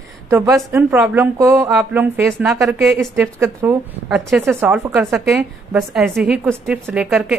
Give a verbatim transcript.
तो बस इन प्रॉब्लम को आप लोग फेस ना करके इस टिप्स के थ्रू अच्छे से सॉल्व कर सकें, बस ऐसी ही कुछ टिप्स लेकर के